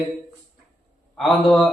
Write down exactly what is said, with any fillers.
ಆ ಒಂದು